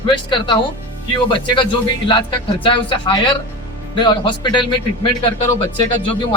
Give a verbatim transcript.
request करता हूँ कि वो बच्चे का जो भी इलाज का खर्चा है उसे हायर हॉस्पिटल में ट्रीटमेंट कर कर वो बच्चे का जो भी